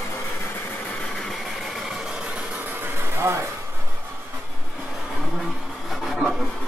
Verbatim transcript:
All right.